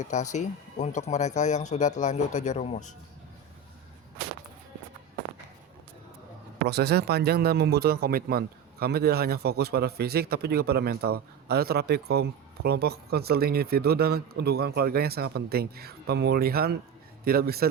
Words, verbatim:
Meditasi untuk mereka yang sudah terlanjur terjerumus. Prosesnya panjang dan membutuhkan komitmen. Kami tidak hanya fokus pada fisik, tapi juga pada mental. Ada terapi kelompok, konseling individu, dan dukungan keluarga yang sangat penting. Pemulihan tidak bisa